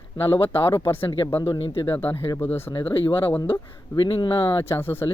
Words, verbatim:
ನಲವತ್ತಾರು ಪರ್ಸೆಂಟ್ಗೆ ಬಂದು ನಿಂತಿದೆ ಅಂತ ಹೇಳ್ಬೋದು ಸ್ನೇಹಿತರೆ. ಇವರ ಒಂದು ವಿನ್ನಿಂಗ್ನ ಚಾನ್ಸಸ್ಸಲ್ಲಿ